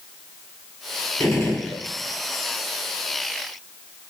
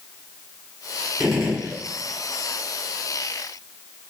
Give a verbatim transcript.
(no speech)